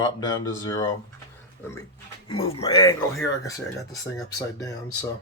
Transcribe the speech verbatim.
Drop down to zero. Let me move my angle here. Like I say, I got this thing upside down, so